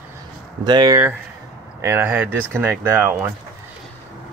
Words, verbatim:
there, and I had to disconnect that one.